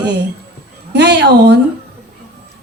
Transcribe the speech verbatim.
Ngayon,